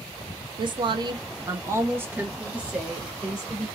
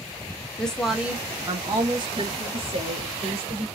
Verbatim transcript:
This, Lottie, I'm almost tempted to say, is the